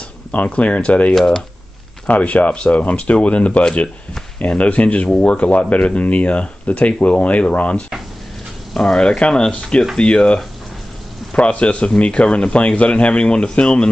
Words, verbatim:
on clearance at a uh, hobby shop, so I'm still within the budget, and those hinges will work a lot better than the uh, the tape will on ailerons. Alright, I kind of skipped the uh, process of me covering the plane because I didn't have anyone to film and